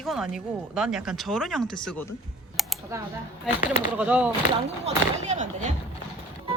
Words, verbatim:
이건 아니고 난 약간 저런 형태 쓰거든. 가자 가자. 아이스크림 먹으러 가자. 양궁 가도 빨리 하면 안 되냐?